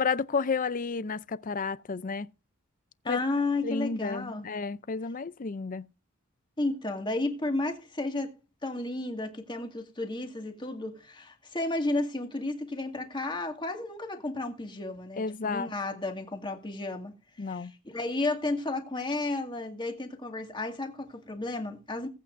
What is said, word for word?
namorado correu ali nas cataratas, né? Coisa mais Ah, que linda. legal. É, coisa mais linda. Então, daí, por mais que seja tão linda, que tenha muitos turistas e tudo, você imagina assim, um turista que vem pra cá quase nunca vai comprar um pijama, né? Tipo, do Exato. nada vem comprar um pijama. Não. E daí eu tento falar com ela, daí tento conversar. Aí sabe qual que é o problema? As